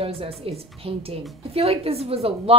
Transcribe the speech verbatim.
as is painting. I feel like this was a lot